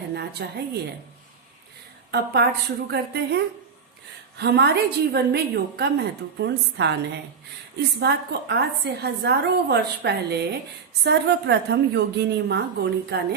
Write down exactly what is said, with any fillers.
कहना चाहिए। अब पाठ शुरू करते हैं। हमारे जीवन में योग का महत्वपूर्ण स्थान है। इस बात को आज से हजारों वर्ष पहले सर्वप्रथम योगिनी माँ गोणिका ने